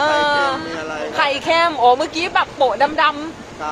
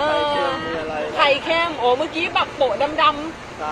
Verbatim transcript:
ไข่เค็มโอ้เมื่อกี้แบบโปะดำๆ